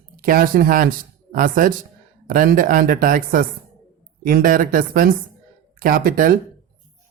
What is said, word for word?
cash in hand, asset, rent and taxes, indirect expense, capital,